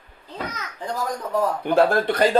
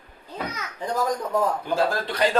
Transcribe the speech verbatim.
তুমি তাড়াতাড়ি একটু খাই দাও।